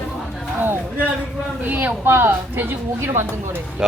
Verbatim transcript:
어. 이게 오빠 돼지고기로 만든 거래.